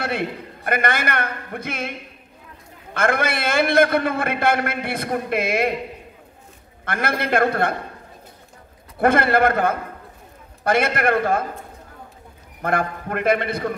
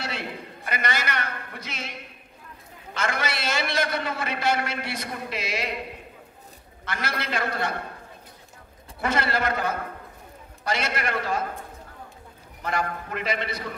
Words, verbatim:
అరే నాయన బుజ్జి అరవై ఏళ్ళకు నువ్వు రిటైర్మెంట్ తీసుకుంటే అన్నం తింటే అరుగుతుందా? కూర్చొని నిలబడతావా? పరిగెత్తగలుగుతావా? మరి అప్పుడు రిటైర్మెంట్ తీసుకుని